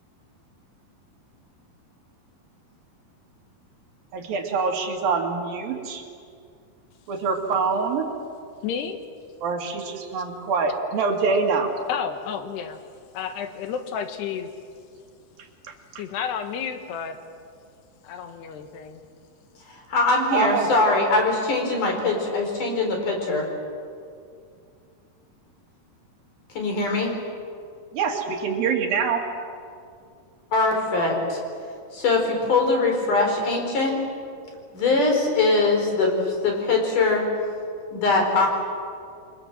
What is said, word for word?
I can't tell if she's on mute with her phone. Me? Or if she's just gone quiet. No, Dana. Oh, oh, yeah. Uh, I, it looks like she's, she's not on mute, but I don't hear anything. I'm here, oh, sorry. I was changing my pitch. I was changing the picture. Can you hear me? Yes, we can hear you now. Perfect. So if you pull the refresh, Ancient, this is the, the picture that, uh,